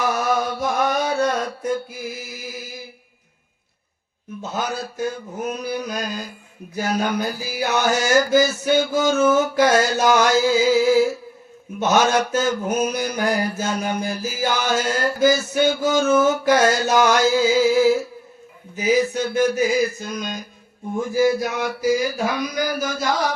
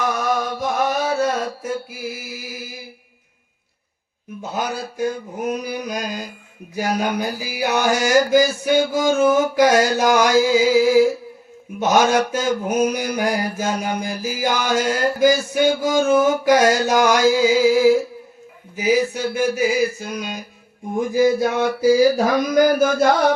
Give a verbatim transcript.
भारत की। भारत भूमि में जन्म लिया है विश्व गुरु कहलाए। भारत भूमि में जन्म लिया है विश्व गुरु कहलाए। देश विदेश में पूजे जाते धम्म ध्वजा